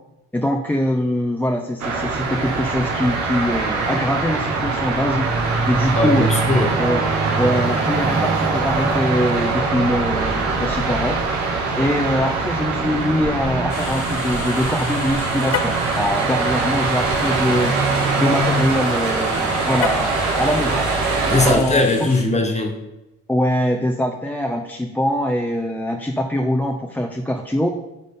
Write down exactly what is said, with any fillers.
Et donc, euh, voilà, c'est- c'est- c'est- c'était quelque chose qui, qui euh, aggravait la situation d'âge. Et du Ah, coup, bien sûr. euh, euh, la première étape, c'était d'arrêter de fumer la cigarette. Et euh, après, je me suis mis à, à faire un peu de, de, de cardio de musculation. Ah, dernièrement, j'ai acheté de, de matériel euh, voilà, à la maison. Des haltères Euh, et tout, j'imagine. ouais, des haltères, un petit banc et euh, un petit tapis roulant pour faire du cardio.